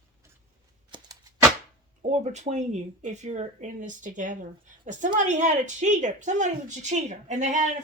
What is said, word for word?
or between you if you're in this together. But somebody had a cheater. Somebody was a cheater, and they had